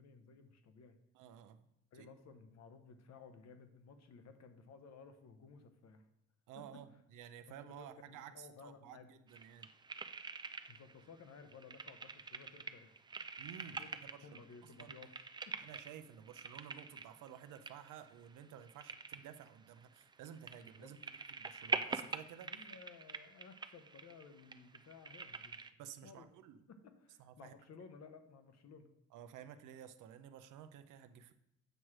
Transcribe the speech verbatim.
الباقي مش طبيعي. اه اه آه. الراجل سي- اصلا معروف بدفاعه الجامد. الماتش اللي فات كان دفاعه زي القرف وهجومه سفاح. اه اه يعني فاهم، فالراجل اه حاجه كان عكس هو فعلا التوقعات عارف. جدا يعني. بالظبط، بس هو كان عارف ولا دفع وقت السياسة تفرق. امم هي تفرق ما برشلونه بي- ما اصلا، بيقعدش. انا شايف ان برشلونه نقطه ضعفها الوحيده دفاعها، وان انت ما ينفعش تدافع قدامها، لازم تهاجم، لازم تكتيك برشلونه اصل كده كده. هي احسن طريقه للدفاع هي الهجوم. بس مش مع معروف. كله. بس مع هفهمك برشلونه، ليه. لا لا، مع برشلونه. اه فاهمك ليه يا اسطى، لان برشلونه كده كده هتجيب فيك.